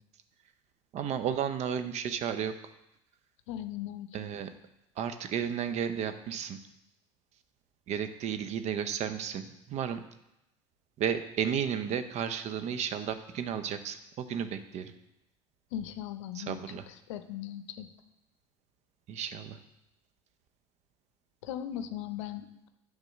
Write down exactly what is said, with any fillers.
Ama olanla ölmüşe çare yok. Aynen öyle. Ee, Artık elinden geleni de yapmışsın. Gerektiği ilgiyi de göstermişsin. Umarım ve eminim de karşılığını inşallah bir gün alacaksın. O günü bekleyelim. İnşallah ya. Sabırla. Çok isterim gerçekten. İnşallah. Tamam o zaman ben